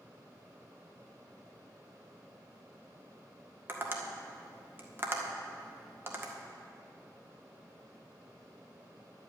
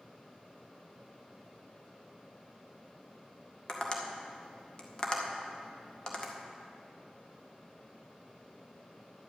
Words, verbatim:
(no speech)